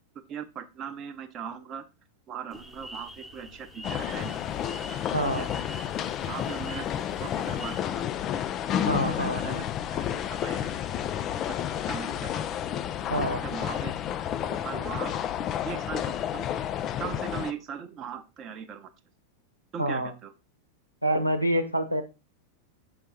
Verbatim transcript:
क्योंकि यार पटना में मैं जाऊँगा, वहाँ रहूँगा, वहाँ पे कोई अच्छा टीचर है, ठीक है? हाँ। वहाँ पे मेरा एक साल कम से कम एक साल वहाँ तैयारी करूँ अच्छे से। तुम क्या हाँ कहते हो? यार मैं भी एक साल तक